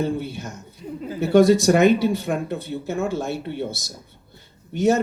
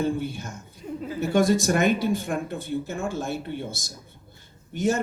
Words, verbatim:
we have, because it's right in front of you. You cannot lie to yourself. We are